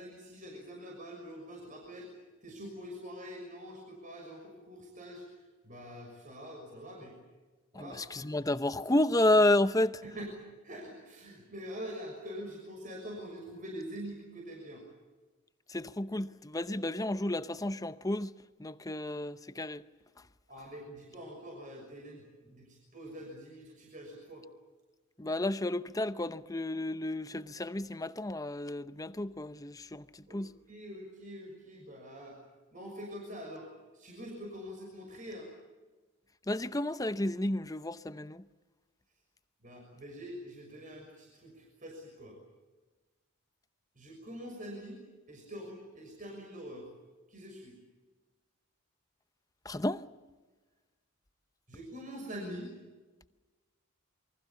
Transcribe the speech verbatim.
Ici, j'avais quand même la balle, le lendemain, je te rappelle, t'es chaud pour une soirée? Non, je peux pas, j'ai encore cours, stage. Bah, ça va, ça va, mais. Ah, bah, excuse-moi d'avoir cours, euh, en fait. Mais voilà, quand même, j'ai pensé à toi quand j'ai trouvé les énigmes que t'aimes bien. C'est trop cool. Vas-y, bah viens, on joue là. De toute façon, je suis en pause, donc euh, c'est carré. Ah, mais dis-toi encore euh, des, des petites pauses là de dix minutes que tu fais à chaque fois. Bah là, je suis à l'hôpital, quoi. Donc le, le- le chef de service, il m'attend là, euh, bientôt, quoi. Je, je suis en petite pause. Ok, ok, ok, bah. Bah, on fait comme ça alors. Si tu veux, je peux commencer à te montrer, hein. Vas-y, commence avec les énigmes. Je veux voir ça mène où. Bah, B G, je vais te donner un petit truc facile quoi. Je commence la nuit et je, ter- et je termine l'horreur. Qui je suis? Pardon? Je commence la nuit